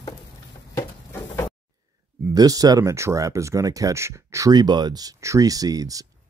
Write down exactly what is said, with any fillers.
This sediment trap is going to catch tree buds, tree seeds,